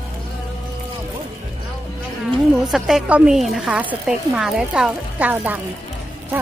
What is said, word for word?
หมูสเต็กก็มีนะคะสเต็กมาแล้วเจ้าเจ้าดัง